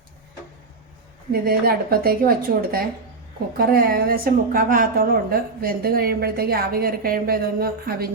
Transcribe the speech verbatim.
ഇതേത് അടുപ്പത്തേക്ക് വെച്ചു കൊടുത്തേ. കുക്കർ ഏകദേശം മുക്കാൽ ഭാഗത്തോളം ഉണ്ട്. വെന്ത് കഴിയുമ്പോഴത്തേക്ക് ആവി കയറി കഴിയുമ്പോൾ ഇതൊന്ന് അവിഞ്ഞ്